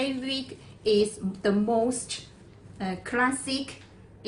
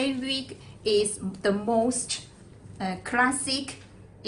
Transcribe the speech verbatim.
Fabric is the most uh, classic